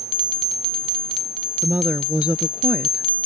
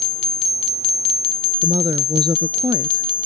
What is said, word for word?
The mother was of a quiet,